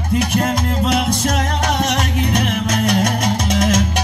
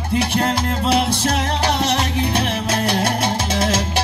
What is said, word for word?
Dikenli bahçeye gidemeyenler